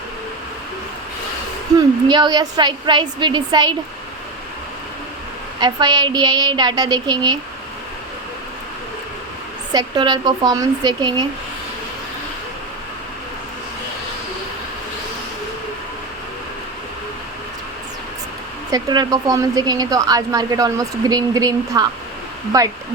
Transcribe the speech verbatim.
हम्म ये हो गया स्ट्राइक प्राइस भी decide. F I I D I I data देखेंगे, सेक्टोरल परफॉर्मेंस देखेंगे। सेक्टोरल परफॉर्मेंस देखेंगे तो आज मार्केट ऑलमोस्ट ग्रीन ग्रीन था, बट